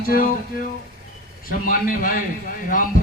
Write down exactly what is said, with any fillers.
सम्मान्य भाई राम